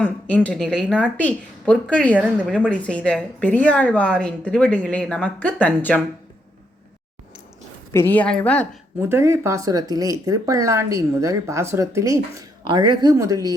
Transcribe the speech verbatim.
என்று நிலைநாட்டி பொற்கழி அறந்து விழும்படி செய்த பெரியாழ்வாரின் திருவடிகளே நமக்கு தஞ்சம். பெரியாழ்வார் முதல் பாசுரத்திலே, திருப்பல்லாண்டின் முதல் பாசுரத்திலே அழகு முதலிய